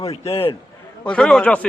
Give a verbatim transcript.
Değil. Köy hocası.